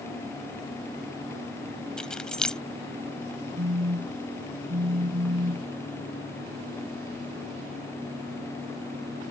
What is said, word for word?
(no speech)